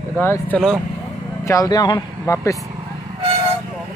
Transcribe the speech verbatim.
Guys चलो चलते हैं हुण वापस।